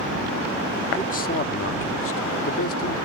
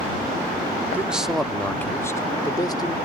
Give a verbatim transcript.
Good side markings, the best in